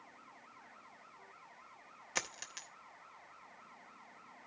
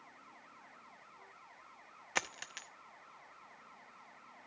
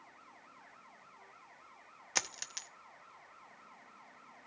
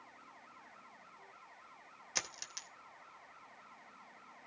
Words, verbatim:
(no speech)